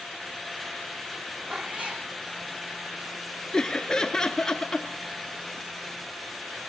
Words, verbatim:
(no speech)